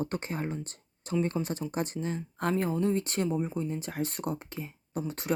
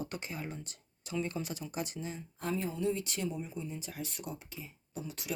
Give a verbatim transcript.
어떻게 해야 할런지. 정밀검사 전까지는 암이 어느 위치에 머물고 있는지 알 수가 없기에 너무 두렵다.